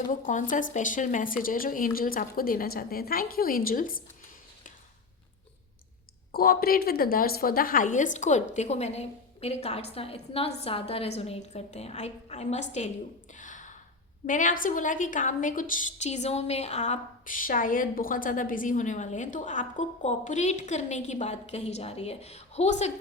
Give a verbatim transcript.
वो कौन सा स्पेशल मैसेज है जो एंजल्स आपको देना चाहते हैं। Thank you angels. Cooperate with others for the highest good. देखो मैंने मेरे कार्ड्स ना इतना ज़्यादा रेजोनेट करते हैं, आई आई मस्ट टेल यू। मैंने आपसे बोला कि काम में कुछ चीज़ों में आप शायद बहुत ज़्यादा बिजी होने वाले हैं, तो आपको कोऑपरेट करने की बात कही जा रही है। हो सकता